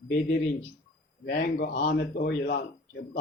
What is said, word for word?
బెదిరించి, వ్యాంగ్ ఆమెతో ఇలా చెబుతాడు.